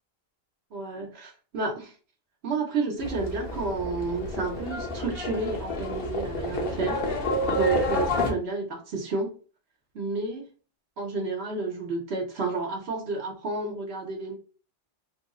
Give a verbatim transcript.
Ouais. Bah, moi après je sais que j'aime bien quand c'est un peu structuré et organisé, la manière de faire. Donc heu, ça j'aime bien les partitions, mais en général, je joue de tête. Enfin genre à force d'apprendre, regarder les